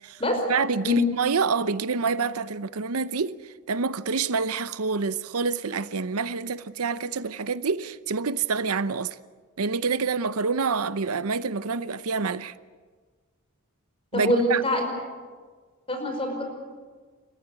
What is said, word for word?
بس. بقى بتجيبي الميه، اه بتجيبي الميه بقى بتاعت المكرونه دي. تمام، ما تكتريش ملح خالص خالص في الاكل، يعني الملح اللي انت هتحطيه على الكاتشب والحاجات دي انت ممكن تستغني عنه اصلا، لان كده كده المكرونه بيبقى ميه المكرونه بيبقى فيها ملح. طب بجيب والبتاع، الفراخ نفسها